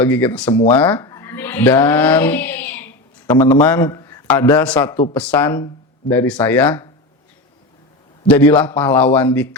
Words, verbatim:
bagi kita semua. Amin. Dan teman-teman, ada satu pesan dari saya. Jadilah pahlawan di